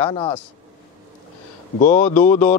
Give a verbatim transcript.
अनानास। गो दूध और